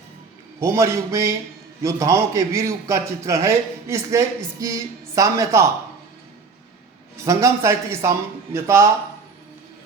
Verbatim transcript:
Homer युग में योद्धाओं के वीर युग का चित्रण है, इसलिए इसकी साम्यता, संगम साहित्य की साम्यता